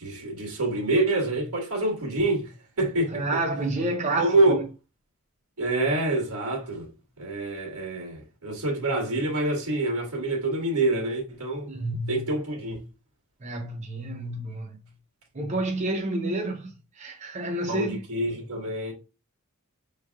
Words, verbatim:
de, de sobremesa, a gente pode fazer um pudim. Ah, pudim é clássico, né? Como... É, exato. É, é, eu sou de Brasília, mas assim, a minha família é toda mineira, né? Então Uhum. tem que ter um pudim. É, pudim é muito bom, né? Um pão de queijo mineiro, não Pão de sei, queijo também.